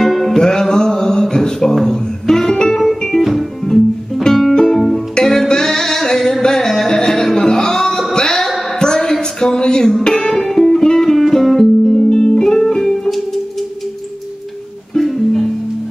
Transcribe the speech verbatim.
Bad luck is falling. Ain't it bad, ain't it bad when all the bad breaks come to you?